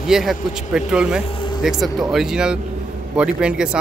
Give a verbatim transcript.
ये है कुछ पेट्रोल में, देख सकते हो ओरिजिनल बॉडी पेंट के साथ।